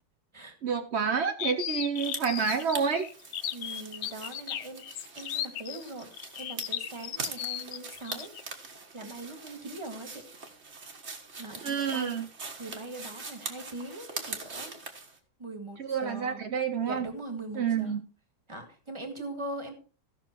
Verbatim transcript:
Được quá, thế thì thoải mái rồi. Ừm, đó, nên là em em đặt vé luôn rồi. Em đặt vé sáng ngày hai mươi sáu là bay lúc chín giờ á chị. Rồi, ừ. bay, thì bay ở đó là hai tiếng thì cỡ mười một giờ. Trưa là ra tới đây đúng không? Dạ đúng rồi, mười một giờ. Đó, nhưng mà em chưa có em